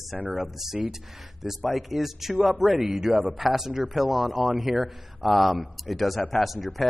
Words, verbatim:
center of the seat. This bike is two up ready. You do have a passenger pillon on here. Um, it does have passenger ped.